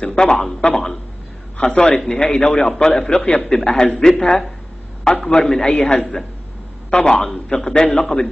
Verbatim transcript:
طبعا طبعا خسارة نهائي دوري أبطال أفريقيا بتبقى هزتها أكبر من أي هزة. طبعا فقدان لقب